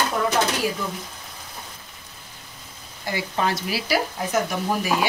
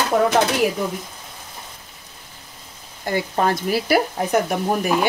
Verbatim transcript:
परोठा भी ये दो भी अब एक पाँच मिनट ऐसा दम होने दिए